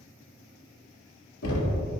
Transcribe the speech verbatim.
(no speech)